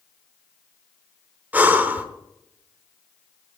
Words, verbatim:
(no speech)